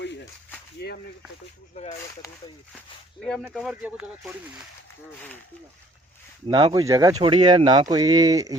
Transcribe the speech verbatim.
कोई है ये हमने फोटो शूट लगाया कबूतर ये ये हमने कवर किया, कोई जगह छोड़ी नहीं है। ठीक है ना, कोई जगह छोड़ी है ना कोई